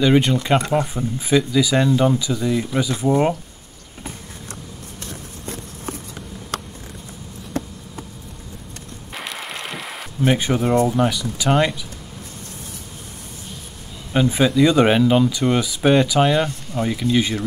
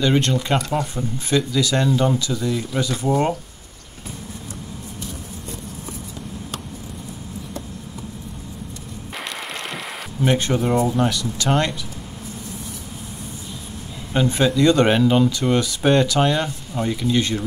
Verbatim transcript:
the original cap off and fit this end onto the reservoir. Make sure they're all nice and tight, and fit the other end onto a spare tyre, or you can use your